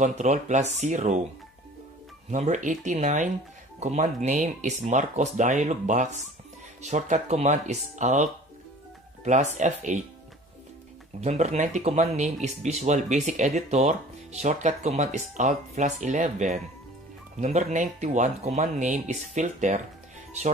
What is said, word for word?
control plus zero. Number eighty-nine, command name is Marcos dialog box. Shortcut command is Alt plus F eight. Number ninety, command name is Visual Basic Editor. Shortcut command is Alt plus eleven. Number ninety-one, command name is Filter.